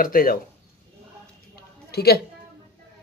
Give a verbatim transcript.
करते जाओ, ठीक है।